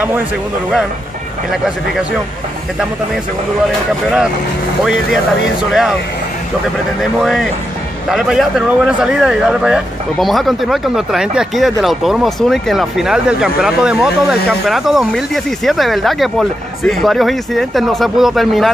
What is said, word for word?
Estamos en segundo lugar en la clasificación, estamos también en segundo lugar en el campeonato. Hoy el día está bien soleado, lo que pretendemos es darle para allá, tener una buena salida y darle para allá. Pues vamos a continuar con nuestra gente aquí desde el Autódromo Zúñiga en la final del campeonato de motos del campeonato dos mil diecisiete, ¿verdad? Que por sí. varios incidentes no se pudo terminar.